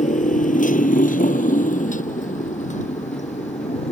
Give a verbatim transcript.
(no speech)